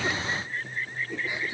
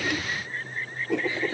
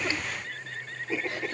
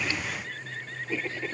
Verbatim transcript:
(no speech)